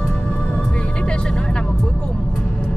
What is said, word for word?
Vì destination nó lại nằm ở cuối cùng.